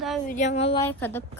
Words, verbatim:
Videoma like atıp